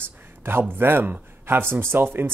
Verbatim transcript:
to help them have some self-insight